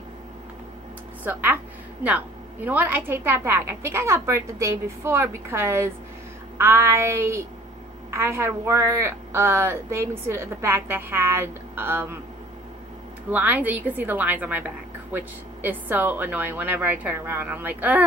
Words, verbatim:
So, I, no, you know what? I take that back. I think I got burnt the day before because I I had wore a bathing suit at the back that had um, lines, and you can see the lines on my back, which is so annoying whenever I turn around. I'm like, ugh.